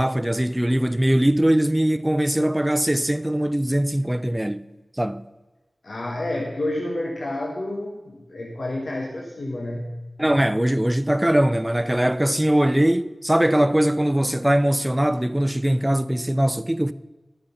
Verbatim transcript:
garrafa de azeite de oliva de meio litro, eles me convenceram a pagar sessenta numa de duzentos e cinquenta mililitros, sabe? Ah, é, porque hoje no mercado é quarenta reais pra cima, né? Não, é, hoje, hoje tá carão, né? Mas naquela época, assim, eu olhei, sabe aquela coisa quando você tá emocionado? Daí quando eu cheguei em casa, eu pensei, nossa, o que que eu fiz?